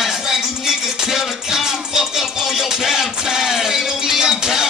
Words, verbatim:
Strangle niggas, tell the cops, fuck up on your baptized.